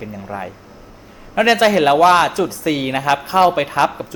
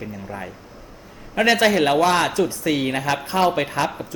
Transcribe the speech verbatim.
เป็นอย่างไรนักเรียนจะเห็นแล้วว่าจุด C นะครับเข้าไปทับกับ